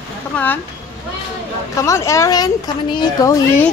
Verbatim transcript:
Come on. Come on, Aaron. Come on in. Go eat.